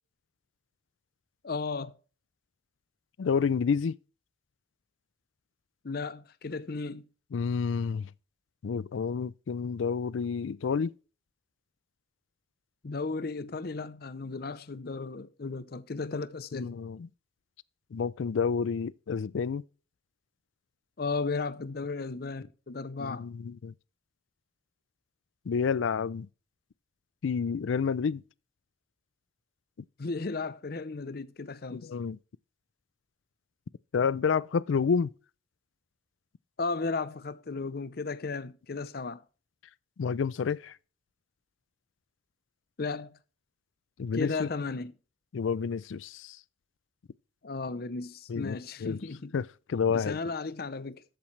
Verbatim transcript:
اه. دوري انجليزي. لا كده اتنين. امم يبقى ممكن دوري ايطالي. دوري ايطالي؟ لا ما بيلعبش في الدوري الايطالي. كده ثلاث اسئله. مم. ممكن دوري اسباني. اه بيلعب في الدوري الاسباني. كده اربعه. مم. بيلعب في ريال مدريد. بيلعب في ريال مدريد. كده خمسه. مم. ده بيلعب في خط الهجوم. اه بيلعب في خط الهجوم. كده كام؟ كده سبعه. مهاجم صريح. لا. كده فينيسيوس. ثمانيه. يبقى فينيسيوس. اه فينيسيوس ماشي. فينيسيوس. كده واحد. بسهل عليك على فكره.